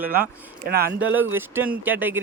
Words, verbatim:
சொல்லலாம். ஏன்னா அந்தளவுக்கு வெஸ்டர்ன் கேட்டகரி